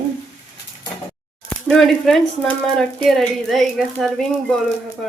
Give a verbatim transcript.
ನೋಡಿ ಫ್ರೆಂಡ್ಸ್, ನಮ್ಮ ರೊಟ್ಟಿ ರೆಡಿ ಇದೆ. ಈಗ ಸರ್ವಿಂಗ್ ಬೌಲ್ ಹಾಕೋಣ.